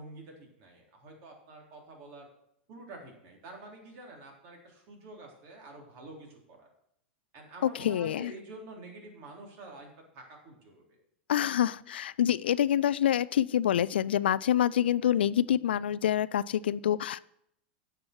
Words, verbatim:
ভঙ্গিটা ঠিক নাই। হয়তো আপনার কথা বলার শুরুটা ঠিক নাই। তার মানে কি জানেন? আপনার একটা সুযোগ আছে আরো ভালো কিছু করার। অ্যান্ড আমার ওকে। মনে হয় যে এইজন্য নেগেটিভ মানুষরা লাইফে থাকা খুব জরুরি। আহ জি, এটা কিন্তু আসলে ঠিকই বলেছেন যে মাঝে, মাঝে কিন্তু নেগেটিভ মানুষদের কাছে কিন্তু